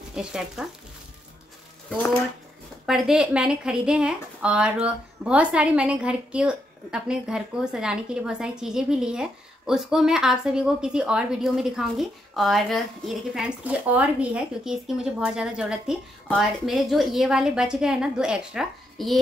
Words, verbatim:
इस टाइप का। तो पर्दे मैंने खरीदे हैं और बहुत सारी मैंने घर के अपने घर को सजाने के लिए बहुत सारी चीज़ें भी ली है, उसको मैं आप सभी को किसी और वीडियो में दिखाऊंगी। और ये देखिए फ्रेंड्स, ये और भी है क्योंकि इसकी मुझे बहुत ज़्यादा ज़रूरत थी और मेरे जो ये वाले बच गए ना दो एक्स्ट्रा, ये